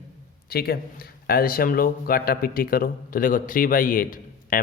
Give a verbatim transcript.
ठीक है, एलसीएम लो, काटा पिट्टी करो, तो देखो थ्री बाई एट